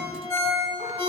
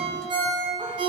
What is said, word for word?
(no speech)